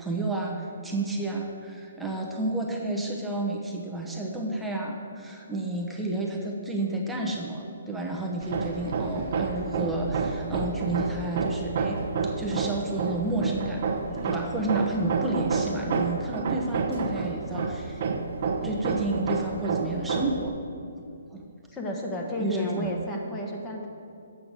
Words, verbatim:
朋友啊、亲戚啊，呃，通过他在社交媒体，对吧，晒的动态啊，你可以了解他在最近在干什么，对吧？然后你可以决定哦，要如何，嗯，去联系他呀，就是哎，就是消除那种陌生感，对吧？或者是哪怕你们不联系嘛，你能看到对方的动态，也知道最最近对方过着怎么样的生活。是的，是的，这一点我也赞，我也是赞同。